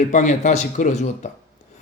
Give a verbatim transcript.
방에 다시 걸어주었다.